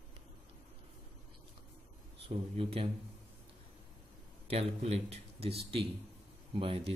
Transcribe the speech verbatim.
So you can calculate this t by this